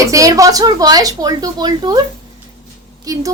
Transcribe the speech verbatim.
দেড় বছর বয়স পল্টু পল্টুর, কিন্তু